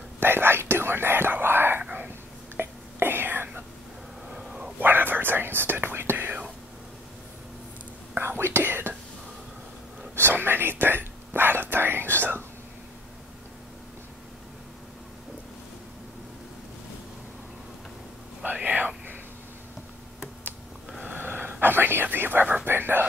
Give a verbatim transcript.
they like doing that a lot. And what other things did we do? Uh, we did so many th lot of things. But yeah. How many of you have ever been to